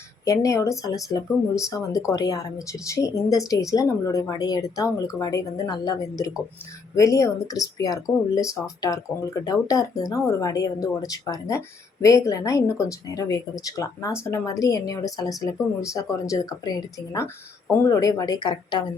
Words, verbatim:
எண்ணெயோட சலசலப்பு முழுசாக வந்து குறைய ஆரம்பிச்சிருச்சு. இந்த ஸ்டேஜில் நம்மளுடைய வடையை எடுத்தால் உங்களுக்கு வடை வந்து நல்லா வெந்திருக்கும். வெளியே வந்து கிறிஸ்பியாக இருக்கும், உள்ளே சாஃப்டாக இருக்கும். உங்களுக்கு டவுட்டாக இருந்ததுன்னா ஒரு வடையை வந்து உடச்சி பாருங்கள். வேகலைன்னா இன்னும் கொஞ்சம் நேரம் வேக வச்சுக்கலாம். நான் சொன்ன மாதிரி எண்ணெயோட சலசலப்பு முழுசாக குறைஞ்சதுக்கப்புறம் எடுத்திங்கன்னா உங்களுடைய வடை கரெக்டாக வந்து